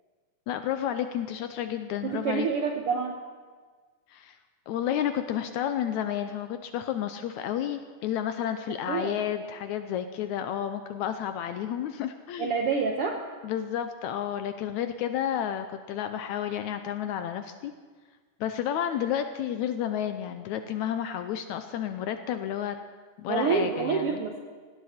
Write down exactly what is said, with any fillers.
لا برافو عليك، انت شاطرة جدا، كنت برافو بتعملي عليك. كده في الجامعة؟ والله انا كنت بشتغل من زمان، فما كنتش باخد مصروف قوي الا مثلا في اوه. الاعياد، حاجات زي كده اه ممكن بقى اصعب عليهم. العيدية صح؟ بالظبط اه، لكن غير كده كنت لا بحاول يعني اعتمد على نفسي. بس طبعا دلوقتي غير زمان، يعني دلوقتي مهما حوشنا اصلا من المرتب اللي هو ولا والله حاجة والله يعني. بيخلص.